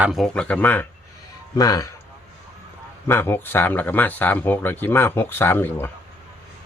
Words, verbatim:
สามหกแล้วก็มามามาหกสามแล้วก็มาสามหกแล้วกี่มาหกสามอีกบ่